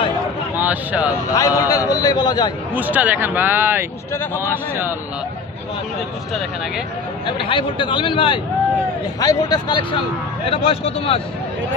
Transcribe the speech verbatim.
মাশাআল্লাহ high voltage বললেই বলা যায়। কুচটা দেখেন ভাই, মাশাআল্লাহ কুচটা দেখেন আগে। এবারে হাই ভোল্টেজ আলমিন ভাই, এই হাই ভোল্টেজ কালেকশন, এটা বয়স কত মাস?